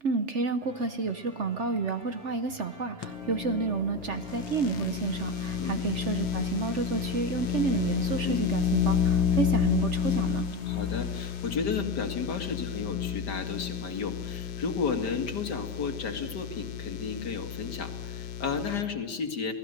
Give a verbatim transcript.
嗯，可以让顾客写有趣的广告语啊，或者画一个小画，优秀的内容呢展示在店里或者线上，还可以设置表情包制作区，用店内的元素设计表情包，分享还能够抽奖呢。好的，我觉得表情包设计很有趣，大家都喜欢用。如果能抽奖或展示作品，肯定更有分享。呃，那还有什么细节